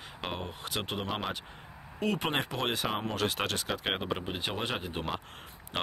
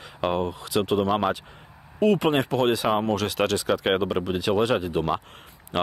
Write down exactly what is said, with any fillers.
chcem to doma mať. Úplne v pohode sa vám môže stať, že skrátka dobre budete ležať doma